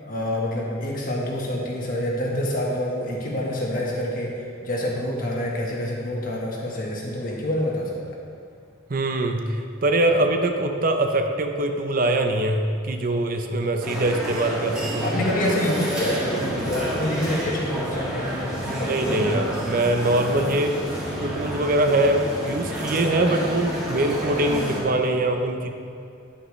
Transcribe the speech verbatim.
अ, मतलब एक साल, दो साल, तीन साल या दस दस साल में वो एक ही बार में समराइज़ करके जैसा ग्रोथ आ रहा है, कैसे-कैसे ग्रोथ आ रहा है, उसका सजेशन तो एक ही बार में बता सकता है। हुँ, पर ये अभी तक उतना इफ़ेक्टिव कोई टूल आया नहीं है कि जो इसमें मैं सीधा इस्तेमाल कर सकूँ। आपने कभी ऐसे यूज़ किया है? और आपको रियलाइज़ेशन हुआ उसका? नहीं, नहीं यार, मैं नॉर्मल ये जो टूल वगैरह है यूज़ किए हैं, बट वो मेल कोडिंग लिखवाने या उनकी